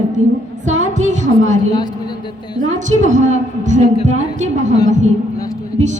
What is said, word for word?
करती हूँ। साथ ही हमारे रांची धर्म प्रांत के महामहिम